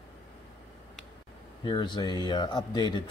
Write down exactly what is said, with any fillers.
Here's a uh, updated